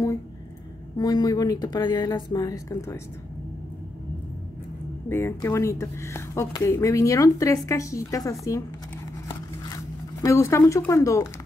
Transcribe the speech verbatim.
Muy, muy, muy bonito para Día de las Madres con todo esto. Vean qué bonito. Ok, me vinieron tres cajitas así. Me gusta mucho cuando